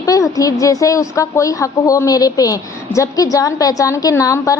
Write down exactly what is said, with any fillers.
पे थी जैसे उसका कोई हक हो मेरे पे, जबकि जान पहचान के नाम पर